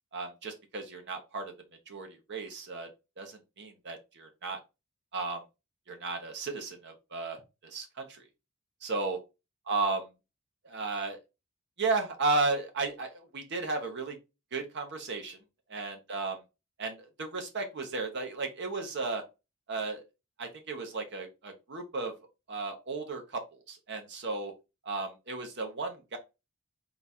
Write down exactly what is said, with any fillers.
Um, just because you're not part of the majority race uh, doesn't mean that you're not um, you're not a citizen of uh, this country. So um, uh, yeah, uh, I, I we did have a really good conversation, and um, and the respect was there. Like like it was uh, uh, I think it was like a, a group of uh, older couples, and so um, it was the one guy.